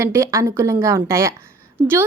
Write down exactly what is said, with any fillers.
అంటే అనుకూలంగా ఉంటాయా? జ్యో